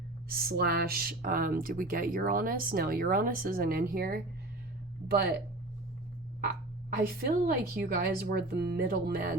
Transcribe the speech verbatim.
slash, um, did we get Uranus? No, Uranus isn't in here. But I, I feel like you guys were the middleman